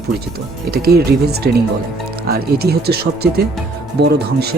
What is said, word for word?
পরিচিত। এটাকেই revenge training বলে। আর এটি হচ্ছে সবচেয়ে বড় ধ্বংসের